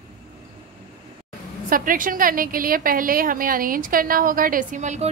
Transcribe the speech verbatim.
Subtraction करने के लिए पहले हमें अरेंज करना होगा डेसिमल को।